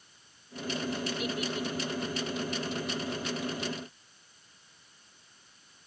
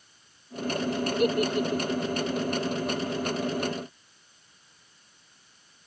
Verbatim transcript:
(no speech)